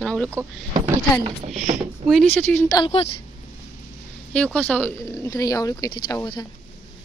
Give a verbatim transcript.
አውልቆ ይታል ወይኔ ሴትዮን ጣልኳት ይሄ ኳሳው እንትን ያውልቆ የተጫወተ